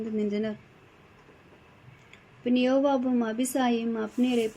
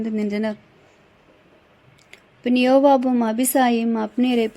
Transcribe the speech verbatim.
நின்றனர். பின் யோவாபும் அபிசாயும் அப்னேரை